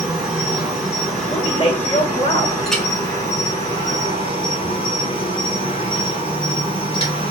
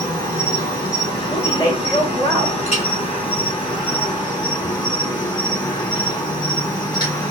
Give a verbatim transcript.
We'll be late for your class.